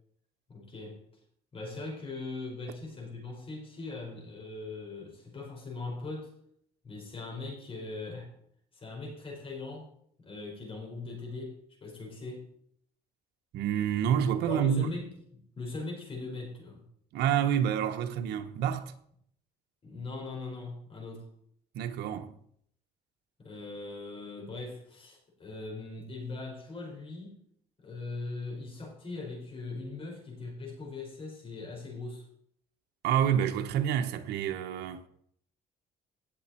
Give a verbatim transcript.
OK. Bah, c'est vrai que, bah, tu sais, ça me fait penser, tu sais, à, heu, c'est pas forcément un pote, mais c'est un mec, heu, c'est un mec très, très grand, heu, qui est dans mon groupe de T D. Je sais pas si tu vois qui c'est? Hmm, non, je vois pas Genre le vraiment. seul mec le seul mec qui fait deux mètres, tu vois? Ah oui, bah alors je vois très bien. Bart? Non, non, non, non, un autre. D'accord. Euh, bref. Euh, et bah, tu vois, lui, euh, il sortait avec euh, une meuf qui était Respo V S S et assez grosse. Ah oui, bah je vois très bien, elle s'appelait... euh,